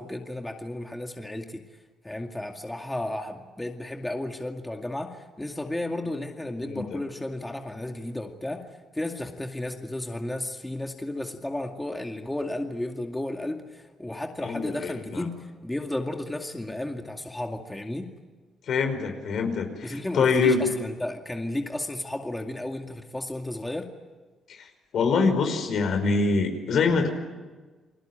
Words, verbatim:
بجد انا بعتبرهم ناس من عيلتي، فاهم؟ فبصراحه حب- بقيت بحب قوي الشباب بتوع الجامعه، لان طبيعي برضو ان احنا لما بنكبر كل شويه بنتعرف على ناس جديده وبتاع. في ناس بتختفي، ناس بتظهر، ناس في ناس كده، بس طبعا الجو- اللي جوه القلب بيفضل جوه القلب. وحتى لو حد ايوه دخل ايوه جديد فاهم. بيفضل برضو في نفس المقام بتاع صحابك، فاهمني؟ فهمتك فهمتك. بس انت ما قلتليش اصلا، طيب انت كان ليك اصلا صحاب قريبين قوي انت في الفصل وانت صغير؟ والله بص يعني زي ما